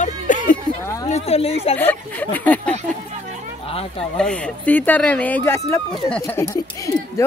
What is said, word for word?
Listo, le dice algo. Ah, caballo. Sí, te revé, yo así lo puse. Yo